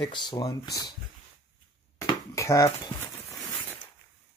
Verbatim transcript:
excellent cap.